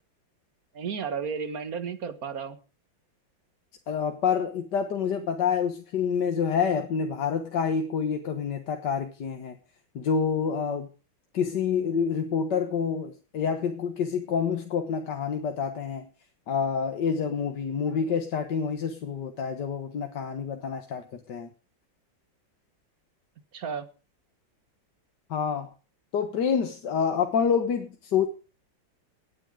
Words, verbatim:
नहीं यार, अभी रिमाइंडर नहीं कर पा रहा हूँ। अ, पर इतना तो मुझे पता है, उस फिल्म में जो है अपने भारत का ही कोई एक अभिनेता कार्य किए हैं, जो अ, किसी रिपोर्टर को या फिर कोई किसी कॉमिक्स को अपना कहानी बताते हैं। अ, ये जब मूवी मूवी का स्टार्टिंग वहीं से शुरू होता है, जब वो अपना कहानी बताना स्टार्ट करते हैं। अच्छा। हाँ, तो प्रिंस, अ, अपन लोग भी सोच